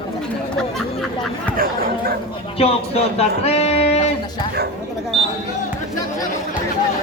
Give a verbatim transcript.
Chok sa tres.